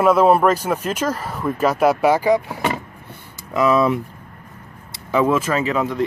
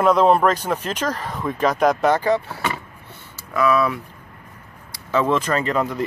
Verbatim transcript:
Another one breaks in the future, we've got that backup. Um, I will try and get onto the